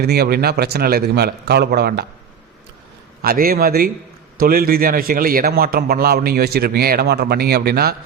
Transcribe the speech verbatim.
இருந்தீங்க அப்படின்னா பிரச்சனை இல்லை, இதுக்கு மேலே கவலைப்பட வேண்டாம். அதே மாதிரி தொழில் ரீதியான விஷயங்களில் இடமாற்றம் பண்ணலாம் அப்படின்னு யோசிச்சுட்டு இருப்பீங்க. இடமாற்றம் பண்ணிங்க அப்படின்னா